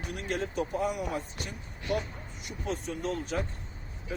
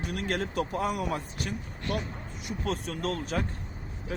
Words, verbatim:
Oyuncunun gelip topu almaması için top şu pozisyonda olacak ve